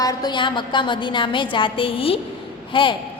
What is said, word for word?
तो यहाँ Mecca Medina में जाते ही है।